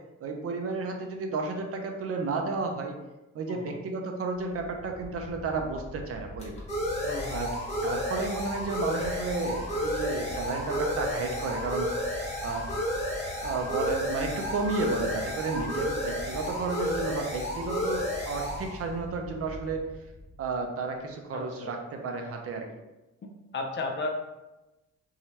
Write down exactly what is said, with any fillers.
ওই পরিবারের হাতে যদি দশ হাজার টাকা তুলে না দেওয়া হয়, ওই যে ব্যক্তিগত খরচের ব্যাপারটা কিন্তু আসলে তারা বুঝতে চায় না পরিবার। তো আর তারপরে মনে হয় যে মানুষ আসলে এই যে স্যালারির ব্যাপারটা হাইড করে। কারণ আ আ বলে মানে একটু কমিয়ে বলে যাতে করে নিজের ব্যক্তিগত খরচের জন্য বা ব্যক্তিগত আর্থিক স্বাধীনতার জন্য আসলে আ তারা কিছু খরচ আচ্ছা, রাখতে পারে হাতে আরকি। আচ্ছা আপনার